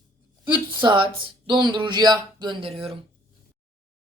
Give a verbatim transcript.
üç saat dondurucuya gönderiyorum.